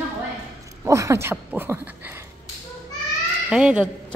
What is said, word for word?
哇，잡고. 에이, 저,